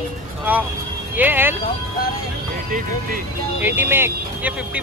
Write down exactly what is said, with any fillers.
ये L eighty fifty eighty में एक, ये फिफ्टी